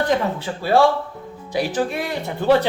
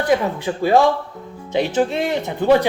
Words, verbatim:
번째 방 보셨고요. 자, 이쪽이 자, 두 번째